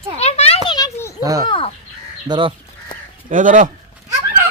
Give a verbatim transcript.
হ্যাঁ ধরো এ ধরো